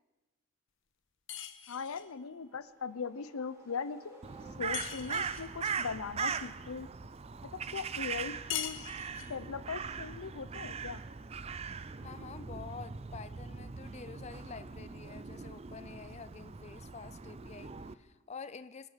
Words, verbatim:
हाँ यार, मैंने बस अभी अभी शुरू किया, लेकिन सोच रही हूँ इसमें कुछ बनाना सीखूं। मतलब क्या एआई टूल्स डेवलपर्स फ्रेंडली होते हैं क्या? हाँ हाँ, बहुत। पाइथन में तो ढेरों सारी लाइब्रेरी है, जैसे open A I, hugging face, fast A P I, और इनके